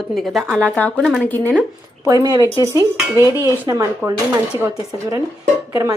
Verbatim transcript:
అవుతుంది కదా, అలా కాకుండా మన గిన్నెను పొయ్యి మీద పెట్టేసి వేడి చేసినాం అనుకోండి మంచిగా వచ్చేస్తుంది. చూడండి ఇక్కడ